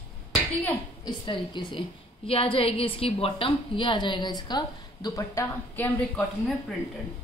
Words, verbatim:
ठीक है, इस तरीके से ये आ जाएगी इसकी बॉटम, ये आ जाएगा इसका दुपट्टा कैमरिक कॉटन में प्रिंटेड।